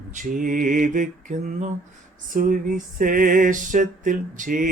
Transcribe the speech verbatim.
ജീവിക്കുന്നു സുവിശേഷത്തിൽ.